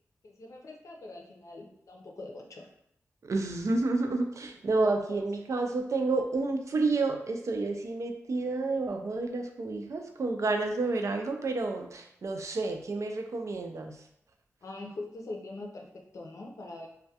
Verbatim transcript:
Que sí refresca, pero al final da un poco de bochorno. No, aquí en mi caso tengo un frío, estoy así metida debajo de las cobijas con ganas de ver algo, pero no sé, ¿qué me recomiendas? Ay, justo es el clima perfecto, ¿no? Para